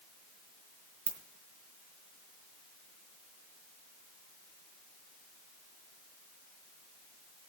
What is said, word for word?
(no speech)